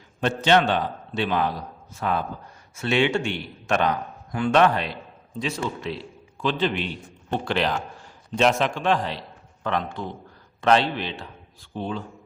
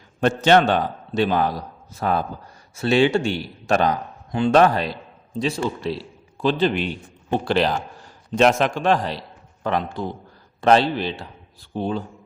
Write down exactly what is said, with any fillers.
ਬੱਚਿਆਂ ਦਾ ਦਿਮਾਗ ਸਾਫ਼ ਸਲੇਟ ਦੀ ਤਰ੍ਹਾਂ ਹੁੰਦਾ ਹੈ, ਜਿਸ ਉੱਤੇ ਕੁਝ ਵੀ ਉਕਰਿਆ ਜਾ ਸਕਦਾ ਹੈ, ਪਰੰਤੂ ਪ੍ਰਾਈਵੇਟ ਸਕੂਲ